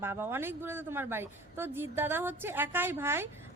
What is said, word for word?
বাবা অনেক দূরে তো তোমার বাড়ি। তো জিৎ দাদা হচ্ছে একাই ভাই,